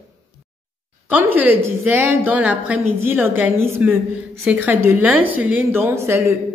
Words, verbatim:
Comme je le disais, dans l'après-midi, l'organisme sécrète de l'insuline, donc c'est le